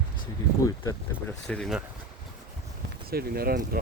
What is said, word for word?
isegi ei kujuta ette, kuidas selline, selline rand